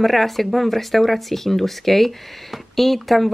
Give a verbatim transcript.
raz, jak byłam w restauracji hinduskiej i tam